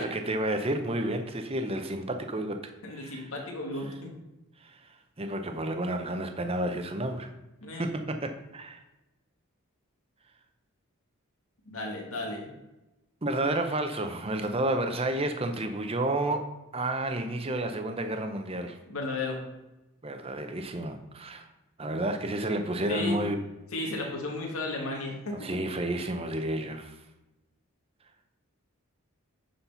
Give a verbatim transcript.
¿Qué te iba a decir? Muy bien, sí, sí, el del simpático bigote. El simpático bigote. Y porque por alguna razón es penado así su nombre. Eh, dale, dale. ¿Verdadero o falso? El Tratado de Versalles contribuyó al inicio de la Segunda Guerra Mundial. Verdadero. Verdaderísimo. La verdad es que sí se le pusieron Sí, muy, sí, se la puso muy feo a Alemania. sí, feísimos, diría yo.